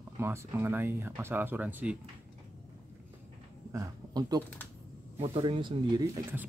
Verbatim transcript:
mas mengenai masalah asuransi. Nah, untuk motor ini sendiri